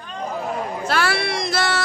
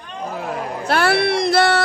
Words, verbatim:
残念。